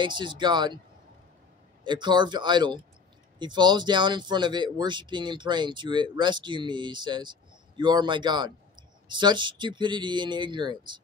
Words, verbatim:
makes his God a carved idol. He falls down in front of it, worshiping and praying to it. Rescue me, he says. You are my God. Such stupidity and ignorance.